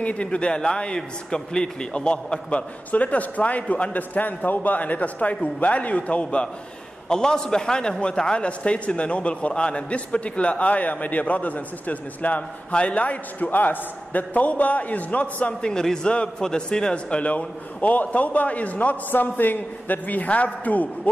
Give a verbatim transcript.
it into their lives completely. Allahu Akbar. So let us try to understand tawbah and let us try to value tawbah. Allah subhanahu wa ta'ala states in the noble Quran, and this particular ayah, my dear brothers and sisters in Islam, highlights to us that tawbah is not something reserved for the sinners alone, or tawbah is not something that we have to